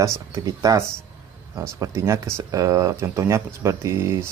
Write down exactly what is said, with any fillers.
aktivitas uh, sepertinya uh, contohnya seperti